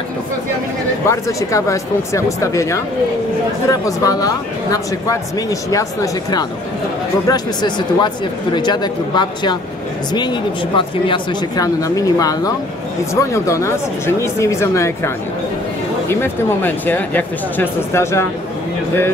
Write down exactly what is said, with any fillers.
Bardzo ciekawa jest funkcja ustawienia, która pozwala na przykład zmienić jasność ekranu. Wyobraźmy sobie sytuację, w której dziadek lub babcia zmienili przypadkiem jasność ekranu na minimalną i dzwonią do nas, że nic nie widzą na ekranie. I my w tym momencie, jak to się często zdarza,